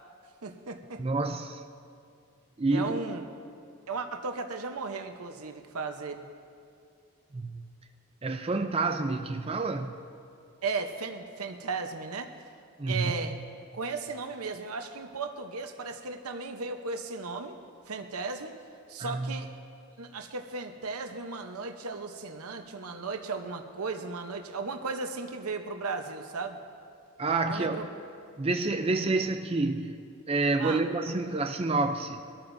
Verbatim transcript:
Nossa. É E um, é um ator que até já morreu, inclusive, que faz ele. é Fantasme que fala? É, Fan- Phantasm, né? Uhum. É, com esse nome mesmo. Eu acho que em português parece que ele também veio com esse nome, Phantasm, só que Ah, n- acho que é Phantasm, uma noite alucinante, uma noite alguma coisa, uma noite, alguma coisa assim que veio pro Brasil, sabe? ah, Não aqui, ó. lembro. Vê se, vê se é esse aqui. É, vou ler a Ah, sin- a sinopse.